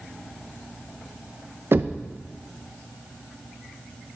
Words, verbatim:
(no speech)